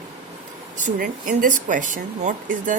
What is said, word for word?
Student, in this question, what is the